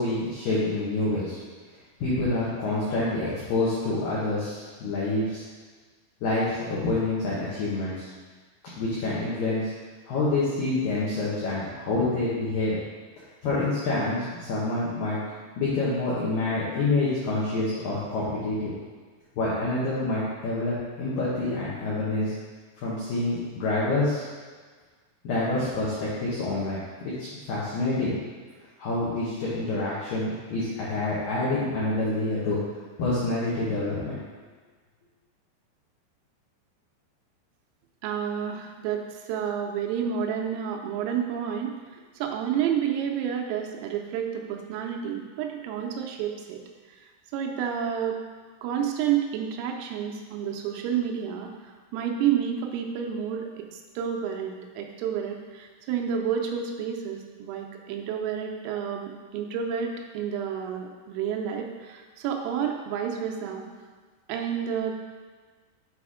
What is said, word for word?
shaped in new ways. People are constantly exposed to others' lives, lives, opinions, and achievements, which can influence how they see themselves and how they behave. For instance, someone might become more ima- image conscious or competitive, while another might develop empathy and awareness from seeing drivers diverse perspectives online. It's fascinating how digital interaction is addi- adding another layer to personality development. Uh, that's a very modern uh, modern point. So online behavior does reflect the personality, but it also shapes it. So it, the constant interactions on the social media might be make a people more extrovert extrovert so in the virtual spaces like introvert um, introvert in the real life, so or vice versa. And uh,